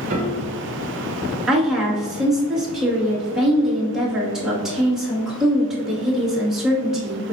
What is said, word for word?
I have, since this period, vainly endeavored to obtain some clue to the hideous uncertainty